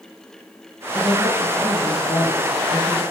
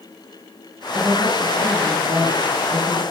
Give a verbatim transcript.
Thank you.